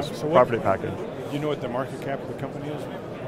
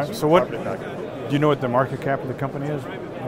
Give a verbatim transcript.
So what, property package. Do you know what the market cap of the company is?